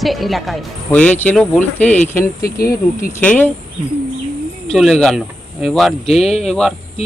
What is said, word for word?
এলাকায় হয়েছিল বলতে এখান থেকে রুটি খেয়ে চলে গেল। এবার যে এবার কি